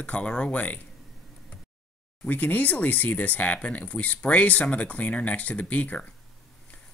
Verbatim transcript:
the color away. We can easily see this happen if we spray some of the cleaner next to the beaker.